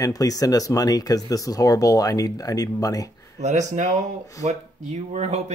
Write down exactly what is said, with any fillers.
and please send us money because this was horrible. I need I need money. Let us know what you were hoping